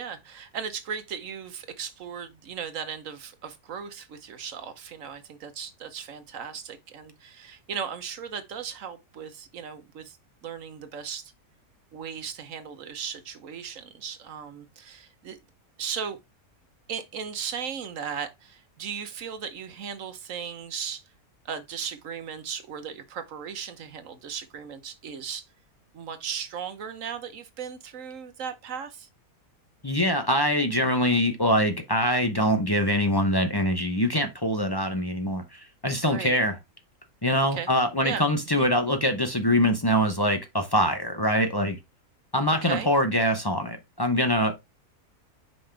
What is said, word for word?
Yeah, and it's great that you've explored, you know, that end of of growth with yourself. You know, I think that's that's fantastic, and you know, I'm sure that does help with, you know, with learning the best ways to handle those situations. Um, th- so, in, in saying that, do you feel that you handle things, uh, disagreements, or that your preparation to handle disagreements is much stronger now that you've been through that path? Yeah, I generally like I don't give anyone that energy. You can't pull that out of me anymore. I just don't Right. care. You know, Okay. uh, when it Yeah. comes to it, I look at disagreements now as like a fire, right? Like I'm not gonna Okay. pour gas on it. I'm gonna